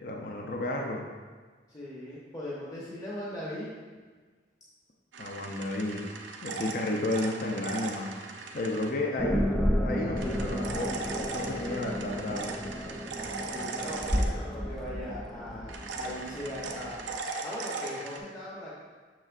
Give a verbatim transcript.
que la pone a otro carro. Sí, podemos decirle a Juan David. A Juan David. Es el carrito de los canelanos. Yo creo que ahí, ahí no se lo